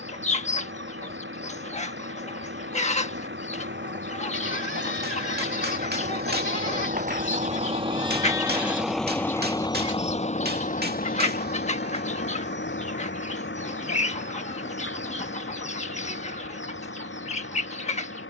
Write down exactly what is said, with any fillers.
(no speech)